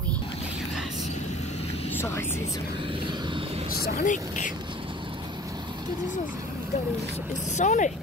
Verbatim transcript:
Okay, you guys. So I see some Sonic. This is, that is, it's Sonic.